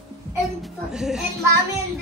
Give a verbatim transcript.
And, and mommy and